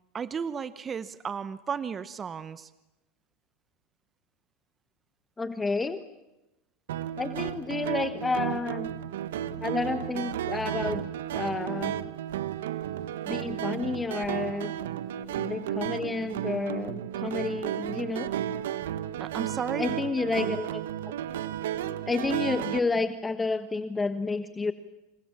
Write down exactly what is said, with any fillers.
I do like his um, funnier songs. Okay. I think do you like uh a lot of things about uh being funny or like comedians or comedy, you know? I- I'm I sorry? think you like a lot of, I think you you like a lot of things that makes you